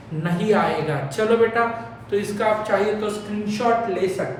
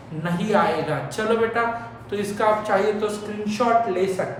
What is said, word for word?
नहीं आएगा। चलो बेटा, तो इसका आप चाहिए तो स्क्रीनशॉट ले सकते